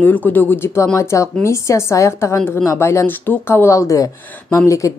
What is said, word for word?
өлкөдөгү дипломатиялык миссиясы аяктагандыгына байланыштуу кабыл алды. Мамлекет